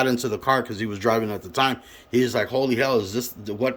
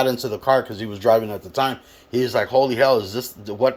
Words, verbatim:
into the car because he was driving at the time. He was like, holy hell, is this what